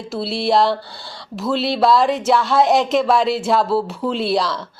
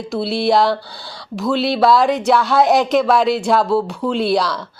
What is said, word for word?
তুলিয়া ভুলিবার যাহা একেবারে যাব ভুলিয়া।